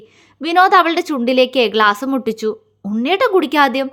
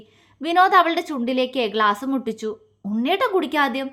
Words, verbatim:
വിനോദ് അവളുടെ ചുണ്ടിലേക്ക് ഗ്ലാസ് മുട്ടിച്ചു. ഉണ്ണിയേട്ടൻ കുടിക്കാദ്യം.